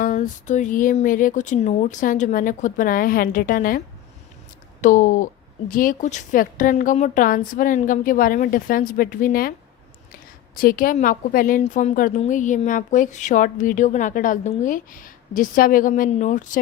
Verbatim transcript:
तो ये मेरे कुछ नोट्स हैं जो मैंने खुद बनाए, हैंड रिटन है। तो ये कुछ फैक्टर इनकम और ट्रांसफ़र इनकम के बारे में डिफरेंस बिटवीन है, ठीक है। मैं आपको पहले इन्फॉर्म कर दूँगी, ये मैं आपको एक शॉर्ट वीडियो बना कर डाल दूँगी जिससे आप एक मैं नोट्स